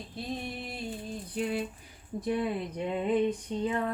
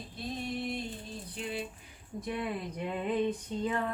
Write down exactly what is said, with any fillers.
की जय जय जय सिया।